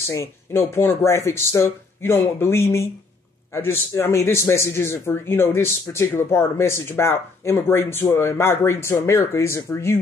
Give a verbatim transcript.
and, you know, pornographic stuff. You don't believe me. I just, I mean, this message isn't for, you know, this particular part of the message about immigrating to, uh, migrating to America isn't for you.